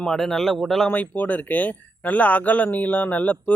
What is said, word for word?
மாடு நல்ல உடலமைப்போடு இருக்குது. நல்ல அகல நீளம், நல்ல